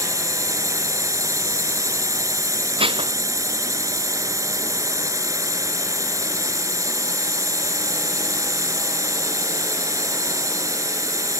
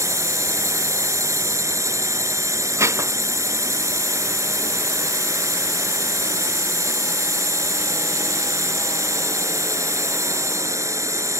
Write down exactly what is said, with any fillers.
(no speech)